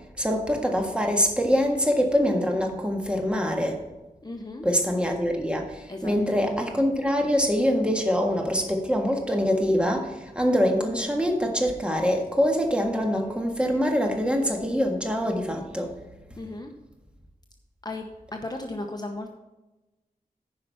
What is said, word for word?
sono portata a fare esperienze che poi mi andranno a confermare mm-hmm. questa mia teoria, esatto. mentre al contrario, se io invece ho una prospettiva molto negativa, andrò inconsciamente a cercare cose che andranno a confermare la credenza che io già ho di fatto. Mm-hmm. Hai, hai parlato di una cosa molto